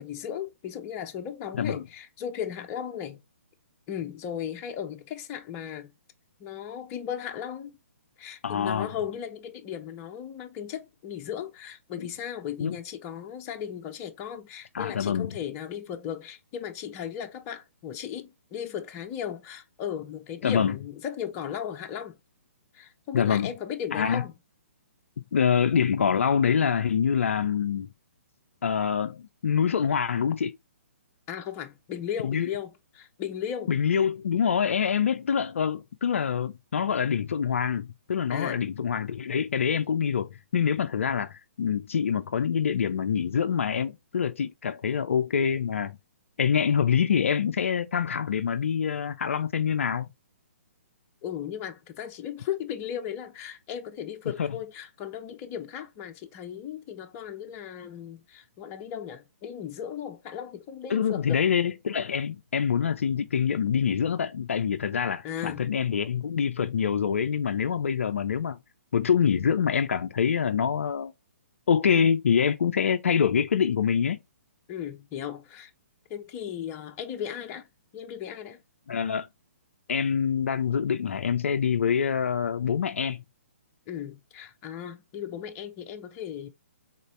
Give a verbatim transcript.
nghỉ dưỡng, ví dụ như là suối nước nóng Dạ này, vâng. du thuyền Hạ Long này. Ừm, rồi hay ở những cái khách sạn mà nó Vinpearl Hạ Long, thì nó À, hầu như là những cái địa điểm mà nó mang tính chất nghỉ dưỡng. Bởi vì sao? Bởi vì nhưng nhà chị có gia đình, có trẻ con, nên à, là dạ chị không vâng. thể nào đi phượt được. Nhưng mà chị thấy là các bạn của chị ý, đi phượt khá nhiều ở một cái Dạ điểm vâng. rất nhiều cỏ lau ở Hạ Long. Không biết Dạ là vâng. em có biết điểm đấy À, không? ờ, điểm cỏ lau đấy là hình như là ờ, núi Phượng Hoàng đúng không chị? À không phải, Bình Liêu, Hình Bình như Liêu, Bình Liêu. Bình Liêu, đúng rồi, em em biết, tức là ờ, tức là nó gọi là đỉnh Phượng Hoàng, tức là nó gọi là À, đỉnh Phượng Hoàng, thì cái đấy cái đấy em cũng đi rồi. Nhưng nếu mà thật ra là ừ, chị mà có những cái địa điểm mà nghỉ dưỡng mà em, tức là chị cảm thấy là ok, mà em nghe hợp lý, thì em cũng sẽ tham khảo để mà đi ờ, Hạ Long xem như nào. ừ, nhưng mà thực ra chị biết mỗi cái Bình Liêu đấy là em có thể đi phượt thôi. Còn đâu những cái điểm khác mà chị thấy thì nó toàn như là gọi là đi đâu nhỉ? Đi nghỉ dưỡng thôi. Hạ Long thì không đi Ừ, phượt thì đấy, được. đấy tức là em em muốn là xin chị kinh nghiệm đi nghỉ dưỡng, tại tại vì thật ra là bản À, thân em thì em cũng đi phượt nhiều rồi ấy, nhưng mà nếu mà bây giờ mà nếu mà một chỗ nghỉ dưỡng mà em cảm thấy là nó ok, thì em cũng sẽ thay đổi cái quyết định của mình ấy. ừ, hiểu. Thế thì ờ, em đi với ai đã? Em đi với ai đã? Ờ, em đang dự định là em sẽ đi với ờ, bố mẹ em. Ừ. À, đi với bố mẹ em thì em có thể